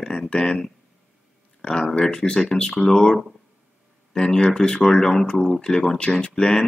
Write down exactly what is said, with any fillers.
and then uh, wait few seconds to load. Then you have to scroll down to click on change plan.